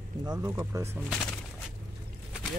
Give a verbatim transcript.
डाल दो कपड़े इसमें।